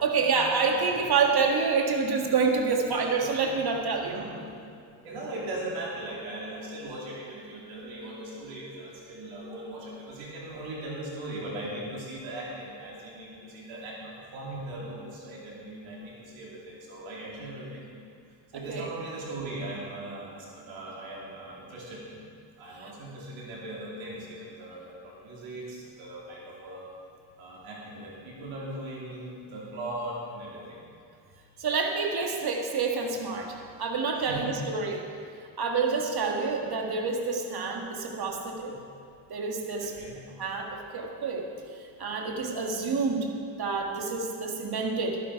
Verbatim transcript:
Okay, yeah, I think if I'll tell you, it, it is going to be a spoiler, so let me not tell you. You know, it doesn't matter. Like I'll, I'll still watch it, even if you tell me what the story is. I'll still uh, go and watch it because you can only tell the story, but I need to see the acting. I still need to see the actor performing the roles, right? I need I need to see everything, so I enjoy everything. So it is not Okay. only the story I am uh, st- uh, I am uh, interested in. I am also interested in every other things, even the background musics, the kind of uh, uh, acting that the people are doing, the plot, and everything. So let me play sa- safe and smart. I will not tell you the story. I will just tell you that there is this hand, it's a prosthetic. There is this Okay. hand, okay, okay. And it is assumed that this is the cemented